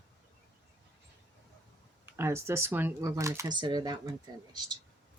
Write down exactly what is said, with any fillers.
As this one, we're going to consider that one finished.